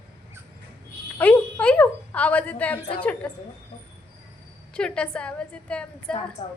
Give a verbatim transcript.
अयो अयो आवाज येतोय आमचा छोटासा छोटासा आवाज येतोय आमचा